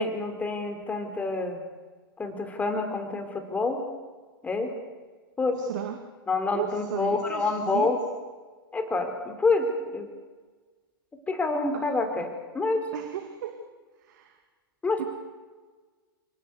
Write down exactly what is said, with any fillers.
não tem tanta, tanta fama como tem o futebol? É? Pois. Será? Não dão tanto valor ao handball? É pá, depois ficava um bocado aquém. Mas. Mas.